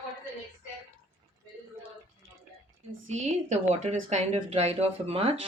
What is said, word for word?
What is the next step? Where is the, you know, that? You can see the water is kind of dried off much.